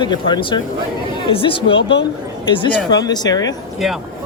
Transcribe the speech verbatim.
I beg your pardon, sir. Is this whalebone? Is this yes. from this area? Yeah.